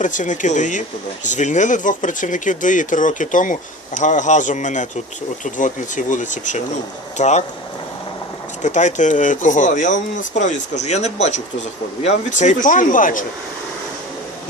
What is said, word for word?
Працівники ДАІ звільнили двох працівників ДАІ три роки тому, газом мене тут, отут от на цій вулиці пшикали. Так. Спитайте кого. Я вам насправді скажу, я не бачу, хто заходив. Я вам відкрито щиро говорю. Цей пан бачив.